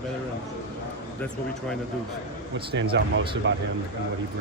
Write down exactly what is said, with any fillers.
Better, and that's what we're trying to do. What stands out most about him and what he brings?